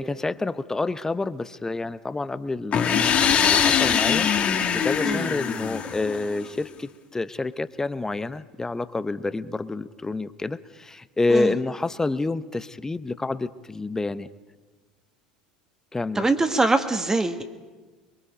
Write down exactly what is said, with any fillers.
هي كان ساعتها أنا كنت قاري خبر بس يعني طبعًا قبل ال اللي حصل معايا بكذا شهر إنه آآ شركة شركات يعني معيّنة ليها علاقة بالبريد برضه الإلكتروني وكده، آآ إمم. إنه حصل ليهم تسريب لقاعدة البيانات. طَب كاملة. أنت اتصرّفت إزاي؟